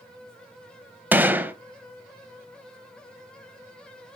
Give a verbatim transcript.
(no speech)